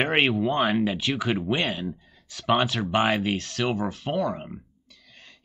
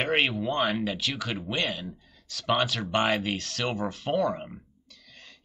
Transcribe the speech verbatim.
very one that you could win, sponsored by the Silver Forum.